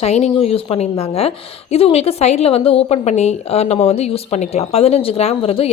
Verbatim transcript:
டைனிங்கும் use பண்ணியிருந்தாங்க. இது உங்களுக்கு சைடில் வந்து ஓப்பன் பண்ணி நம்ம வந்து யூஸ் பண்ணிக்கலாம். பதினஞ்சு கிராம் வருது.